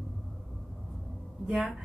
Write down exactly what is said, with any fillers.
¿ya?